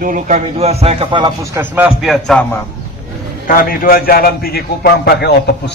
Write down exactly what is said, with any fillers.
Dulu kami dua, saya kepala puskesmas, dia camat. Kami dua jalan pergi Kupang pakai otobus.